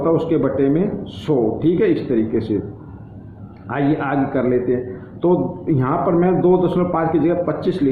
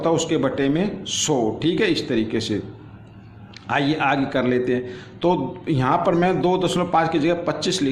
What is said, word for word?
तो उसके बटे में सौ, ठीक है, इस तरीके से। आइए आगे कर लेते हैं। तो यहाँ पर मैं दो दशमलव पाँच की जगह पच्चीस